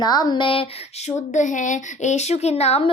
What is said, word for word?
नाम में शुद्ध हैं, यीशु के नाम में